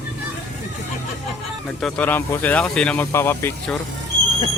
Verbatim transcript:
Nagtuturan po sila kasi sino magpapapicture.